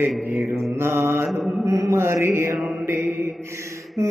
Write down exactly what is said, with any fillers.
കഴിഞ്ഞിരുന്നാലും അറിയണ്ടേ